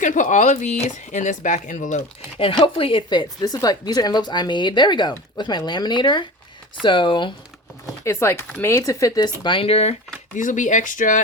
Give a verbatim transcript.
gonna put all of these in this back envelope and hopefully it fits. This is like, these are envelopes I made. There we go, with my laminator. So it's like made to fit this binder. These will be extra.